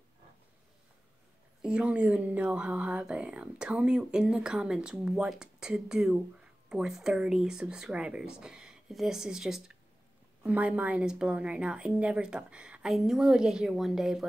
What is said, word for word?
You don't even know how happy I am. Tell me in the comments what to do for thirty subscribers. This is just, my mind is blown right now. I never thought, I knew I would get here one day, but